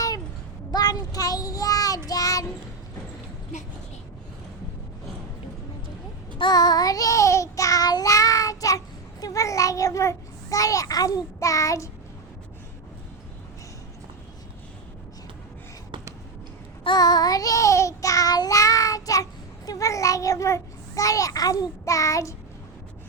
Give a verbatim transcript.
Ban kaya dan Ore kala dan Tuhan lagi mencari antar Ore kala dan Tuhan lagi mencari antar